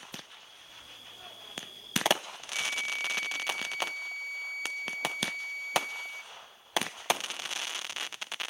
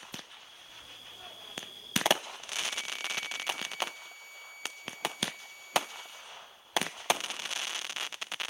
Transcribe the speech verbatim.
(no speech)